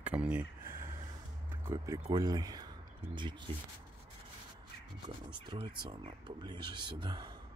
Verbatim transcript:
камней. Такой прикольный, дикий. Ну-ка, настроится она поближе сюда.